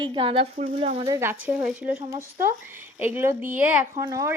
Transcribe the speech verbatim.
এই গাঁদা ফুলগুলো আমাদের গাছে হয়েছিল সমস্ত, এগুলো দিয়ে এখন ওর